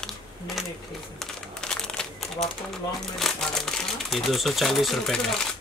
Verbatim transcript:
नहीं नहीं ठीक है। अब आपको लॉन्ग में दिखा रहा हूँ। ये दो सौ चालीस रुपये का।